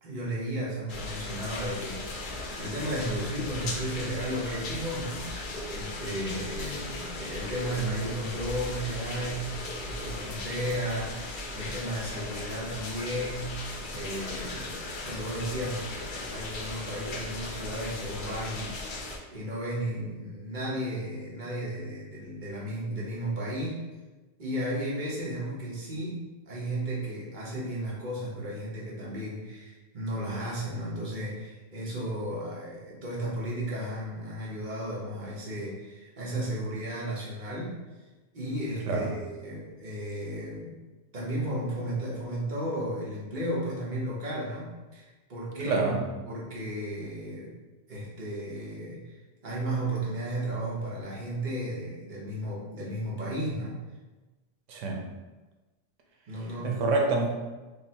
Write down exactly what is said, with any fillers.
yo leía esa sonata de el tema de los hijos, incluye a los hijos, eh, el tema de mayor control, frontera, el tema de seguridad también, eh, como decía, en unos países de ciudades que no van y no ven ni nadie, nadie de, de, de la, del mismo país, y hay veces digamos, que sí, hay gente que hace bien las cosas, pero hay gente que también no las hace, ¿no? Entonces, eso, eh, todas estas políticas han, han ayudado digamos, a, ese, a esa seguridad nacional y este, Claro. eh, también fomentó, fomentó el empleo pues, también local, ¿no? ¿Por qué? Claro. Porque este, hay más oportunidades de trabajo para la gente de- del mismo, del mismo país, ¿no? Sí. No, Es no, correcto.